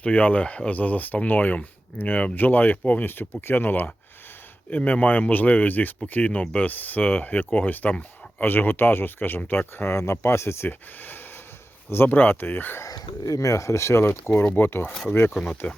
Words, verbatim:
стояли за заставною. Бджола їх повністю покинула. І ми маємо можливість їх спокійно, без якогось там ажіотажу, скажімо так, на пасіці забрати їх. І ми вирішили таку роботу виконати.